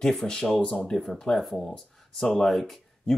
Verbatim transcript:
different shows on different platforms. So like you